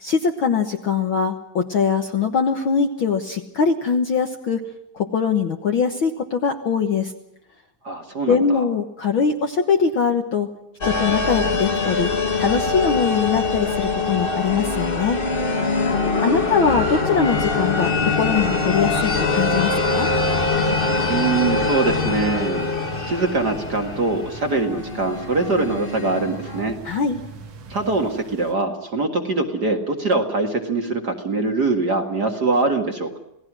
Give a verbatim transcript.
静かな時間はお茶やその場の雰囲気をしっかり感じやすく、心に残りやすいことが多いです。あ、そうなでんだ。も、軽いおしゃべりがあると人と仲良くできたり、楽しい思い出になったりすることもありますよね。あなたはどちらの時間が心に残りやすいと感じますか？うーん、そうですね。静かな時間とおしゃべりの時間、それぞれの良さがあるんですね。はい。茶道の席では、その時々でどちらを大切にするか決めるルールや目安はあるんでしょうか？